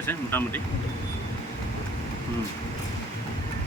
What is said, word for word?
মোটামুটি